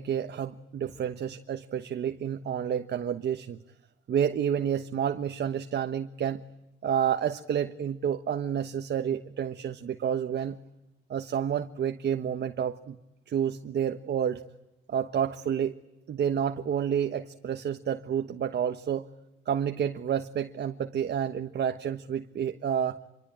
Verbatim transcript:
a hug differences, especially in online conversations, where even a small misunderstanding can uh, escalate into unnecessary tensions. Because when uh, someone take a moment of choose their words uh, thoughtfully, they not only expresses the truth but also communicate respect, empathy, and interactions which uh,